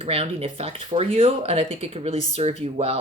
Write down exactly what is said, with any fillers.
rounding effect for you, and I think it could really serve you well.